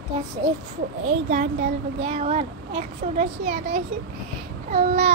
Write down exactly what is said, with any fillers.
কাছে এই গানটার আবার একশোটা শেয়ার আছে। আল্লাহ।